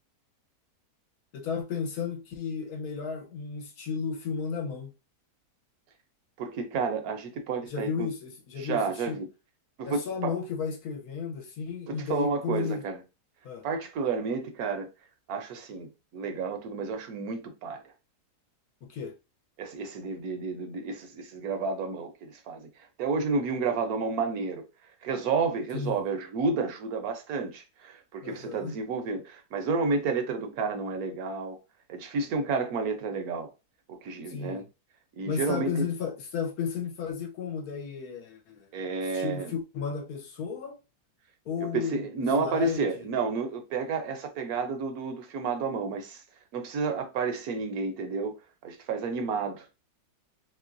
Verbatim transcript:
Eu tava pensando que é melhor um estilo filmando à mão. Porque, cara, a gente pode Já estar viu em... isso? Esse- Já viu esse Já, já estilo? vi. Eu É vou te, só a mão pa- que vai escrevendo assim, vou te e falar daí uma coisa, quando. cara. Ah, Particularmente, cara, acho assim, legal tudo, mas eu acho muito palha. o quê? Esse, esse D V D, de- de- esses, esses gravados à mão que eles fazem. Até hoje eu não vi um gravado à mão maneiro. Resolve, resolve, Sim. ajuda, ajuda bastante, porque você está Aham. desenvolvendo. Mas normalmente a letra do cara não é legal. É difícil ter um cara com uma letra legal, o que, né? Sim. E Mas você estava pensando em, geralmente fa- você tava pensando em fazer como? Daí, é, estilo é, filmando a pessoa eu pensei ou não aparecer. slide? Não, no- pega essa pegada do, do, do filmado à mão, mas não precisa aparecer ninguém, entendeu? A gente faz animado.